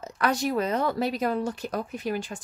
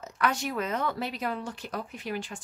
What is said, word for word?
as you will, maybe go and look it up if you're interested